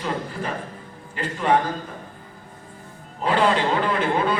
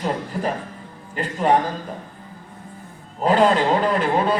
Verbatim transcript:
ಅದ್ಭುತ, ಎಷ್ಟು ಆನಂದ. ಓಡೋಡಿ ಓಡೋಡಿ ಓಡೋಡಿ